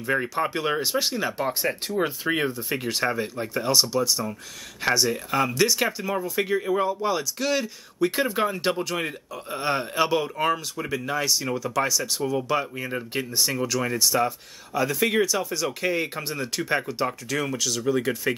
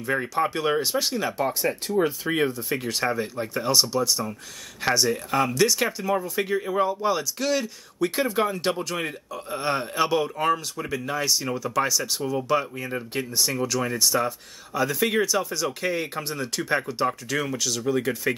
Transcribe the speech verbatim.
very popular, especially in that box set. Two or three of the figures have it, like the Elsa Bloodstone has it. Um, this Captain Marvel figure, well, while it's good, we could have gotten double-jointed uh, elbowed arms, would have been nice, you know, with the bicep swivel, but we ended up getting the single-jointed stuff. Uh, the figure itself is okay. It comes in the two-pack with Doctor Doom, which is a really good figure.